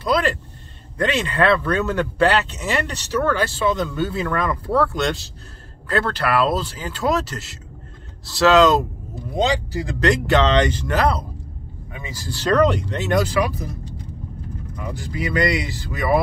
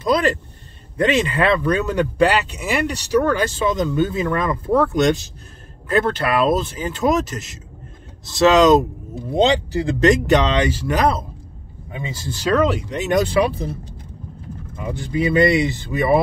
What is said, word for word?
put it. They didn't have room in the back end to store it. I saw them moving around on forklifts, paper towels, and toilet tissue. So what do the big guys know? I mean, sincerely, they know something. I'll just be amazed. We all